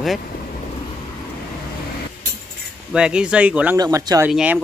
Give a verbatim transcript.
hết. Về cái dây của năng lượng mặt trời thì nhà em